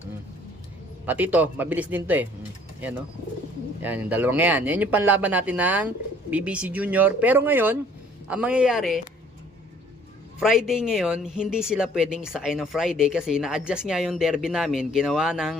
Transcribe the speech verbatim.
Mm. Pati to, mabilis din to eh. Mm. Yan no. Yan, yung dalawang yan. Yan yung panlaban natin ng B B C Junior. Pero ngayon, ang mangyayari, Friday ngayon, hindi sila pwedeng isakay ng Friday kasi na-adjust nga yung derby namin, ginawa ng